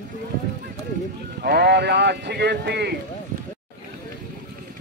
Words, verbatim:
और यहाँ अच्छी गेंद थी।